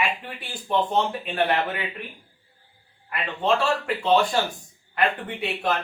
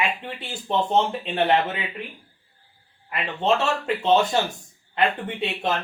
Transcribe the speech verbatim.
activities performed in a laboratory and what all precautions have to be taken